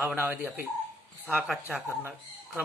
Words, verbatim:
භාවනාවේදී අපි සාකච්ඡා කරන